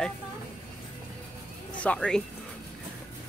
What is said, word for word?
Sorry.